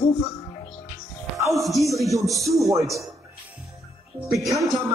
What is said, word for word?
auf diese Region zurollt. Bekanntermaßen